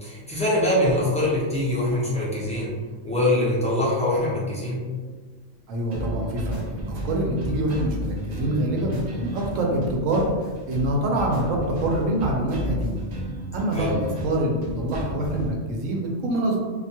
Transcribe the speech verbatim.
في فرق بقى بين الأفكار اللي بتيجي وإحنا مش مركّزين، واللي بنطلّعها وإحنا مركّزين؟ أيوه طبعًا في فرق، الأفكار اللي بتيجي وإحنا مش مركّزين غالبًا بتكون أكتر ابتكار لإنها طالعة من ربط حُر بين معلومات قديمة، أمّا بقى الأفكار اللي بنطلّعها وإحنا مركّزين بتكون منظمة.